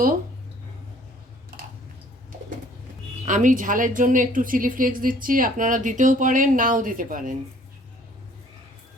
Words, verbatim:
তো আমি ঝালের জন্য একটু চিলি ফ্লেক্স দিচ্ছি, আপনারা দিতেও পারেন নাও দিতে পারেন।